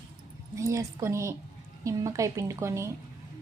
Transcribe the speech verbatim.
నెయ్యి వేసుకొని నిమ్మకాయ పిండుకొని